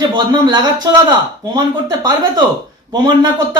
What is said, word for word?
বদনাম লাগাচ্ছ দাদা, প্রমাণ করতে পারবে তো? প্রমাণ না করতে